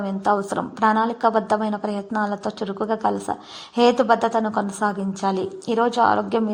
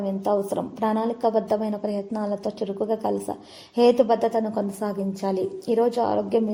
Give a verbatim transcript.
ఎంత అవసరం. ప్రణాళికాబద్ధమైన ప్రయత్నాలతో చురుకుగా కలిస హేతుబద్ధతను కొనసాగించాలి. ఈరోజు ఆరోగ్యం